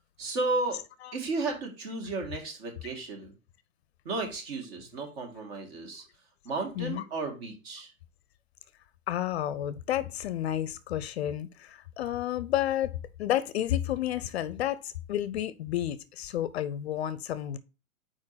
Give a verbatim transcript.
So, if you had to choose your next vacation, no excuses, no compromises, mountain or beach? Oh, that's a nice question. Uh, but that's easy for me as well. That's will be beach. So I want some.